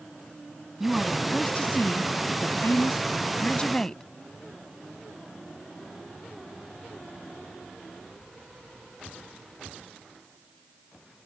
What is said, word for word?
You are the first to see the famous Bridge of Eight.